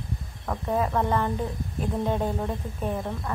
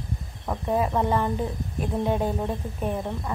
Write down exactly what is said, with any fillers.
ഒക്കെ വല്ലാണ്ട് ഇതിൻ്റെ ഇടയിലൂടെയൊക്കെ കയറും.